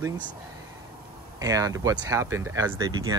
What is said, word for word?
buildings and what's happened as they began